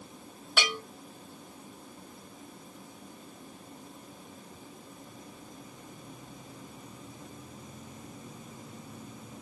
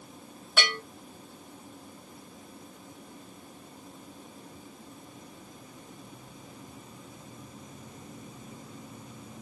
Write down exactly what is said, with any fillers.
(no speech)